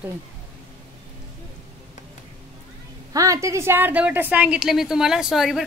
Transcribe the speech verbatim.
हा ते दिवशी अर्धवटच सांगितलं मी तुम्हाला, सॉरी बरं.